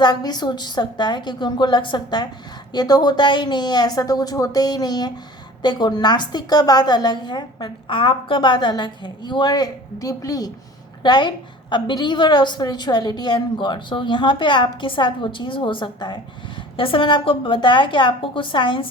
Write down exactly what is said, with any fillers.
मजाक भी सोच सकता है, क्योंकि उनको लग सकता है ये तो होता ही नहीं है, ऐसा तो कुछ होते ही नहीं है। देखो, नास्तिक का बात अलग है, बट आपका बात अलग है। You are deeply right a believer of spirituality and God. सो यहाँ पे आपके साथ वो चीज़ हो सकता है। जैसे मैंने आपको बताया कि आपको कुछ साइंस